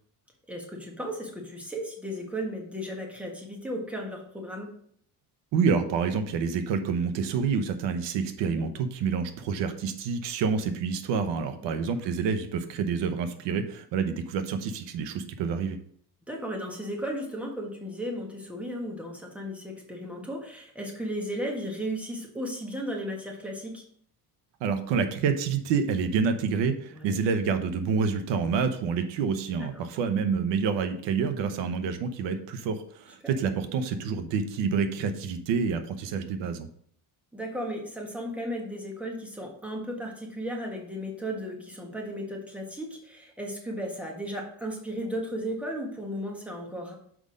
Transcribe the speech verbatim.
Et est-ce que tu penses, est-ce que tu sais si des écoles mettent déjà la créativité au cœur de leur programme? Oui, alors par exemple, il y a les écoles comme Montessori ou certains lycées expérimentaux qui mélangent projets artistiques, sciences et puis histoire, hein. Alors par exemple, les élèves ils peuvent créer des œuvres inspirées, voilà, des découvertes scientifiques, c'est des choses qui peuvent arriver. D'accord, et dans ces écoles, justement, comme tu me disais, Montessori, hein, ou dans certains lycées expérimentaux, est-ce que les élèves y réussissent aussi bien dans les matières classiques? Alors quand la créativité elle est bien intégrée, les Ouais, élèves gardent de bons résultats en maths ou en lecture aussi, hein, d'accord, parfois même meilleurs aille- qu'ailleurs grâce à un engagement qui va être plus fort. En fait, super. l'important c'est toujours d'équilibrer créativité et apprentissage des bases, hein. D'accord, mais ça me semble quand même être des écoles qui sont un peu particulières avec des méthodes, heu, qui sont pas des méthodes classiques. Est-ce que, bah, ça a déjà inspiré d'autres écoles ou pour le moment c'est encore